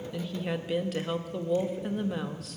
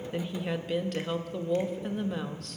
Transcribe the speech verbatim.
than he had been to help the wolf and the mouse.